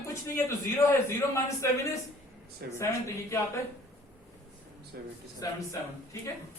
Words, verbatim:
कुछ नहीं है तो जीरो है, zero minus seven is seven, तो ये क्या आता है सेवन सेवन, ठीक है।